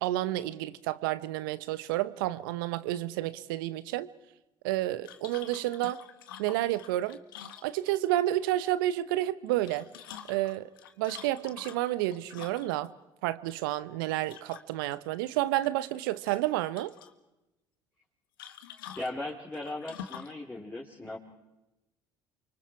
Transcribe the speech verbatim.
alanla ilgili kitaplar dinlemeye çalışıyorum. Tam anlamak, özümsemek istediğim için. Eee, onun dışında neler yapıyorum? Açıkçası bende üç aşağı beş yukarı hep böyle. Eee, başka yaptığım bir şey var mı diye düşünüyorum da farklı şu an neler kattım hayatıma diye. Şu an bende başka bir şey yok. Sende var mı? Ya belki beraber sinemaya gidebiliriz. Sinema